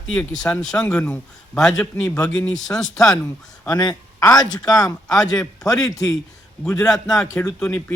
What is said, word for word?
ભારતીય કિસાન સંઘનું, ભાજપની ભગીની સંસ્થાનું, અને આ જ કામ આજે ફરીથી ગુજરાતના ખેડૂતોની